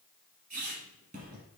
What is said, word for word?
(no speech)